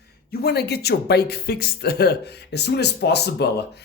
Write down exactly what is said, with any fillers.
You want to get your bike fixed uh, as soon as possible.